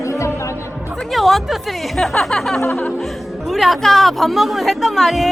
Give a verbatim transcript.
승리 원, 투, 쓰리. 우리 아까 밥 먹으면서 했던 말이